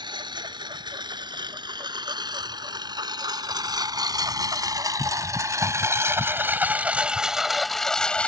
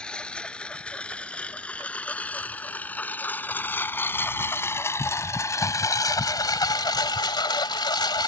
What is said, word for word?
(no speech)